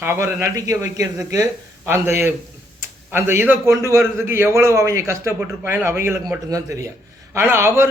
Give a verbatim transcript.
அவரை நடிக்க வைக்கிறதுக்கு அந்த அந்த இதை கொண்டு வர்றதுக்கு எவ்வளோ அவங்க கஷ்டப்பட்டிருப்பாங்கன்னு அவங்களுக்கு மட்டும்தான் தெரியும். ஆனால் அவர்